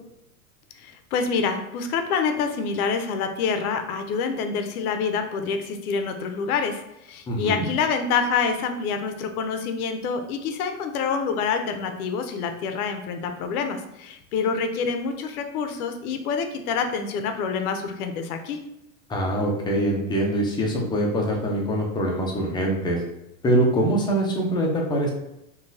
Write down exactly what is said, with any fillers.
Pues mira, buscar planetas similares a la Tierra ayuda a entender si la vida podría existir en otros lugares. Y aquí Ujú. la ventaja es ampliar nuestro conocimiento y quizá encontrar un lugar alternativo si la Tierra enfrenta problemas, pero requiere muchos recursos y puede quitar atención a problemas urgentes aquí. Ah, ok, entiendo. Y sí, eso puede pasar también con los problemas urgentes. Pero ¿cómo sabes si un planeta parece